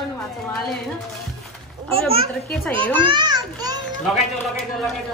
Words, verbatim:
भएको छ उहाँले हैन। अब यो भित्र के छ हेरौँ। लगाइदेऊ लगाइदेऊ लगाइदेऊ।